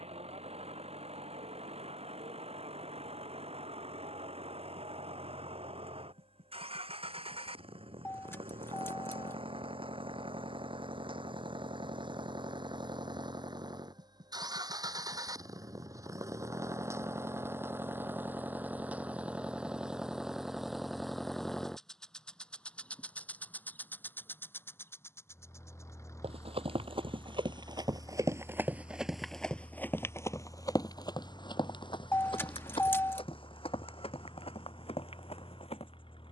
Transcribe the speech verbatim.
(no speech)